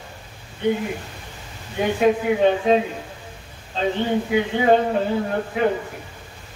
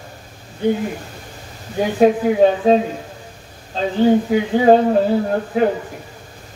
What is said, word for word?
जैसे कि राजा ने अर्जुन के जीवन में लक्ष्य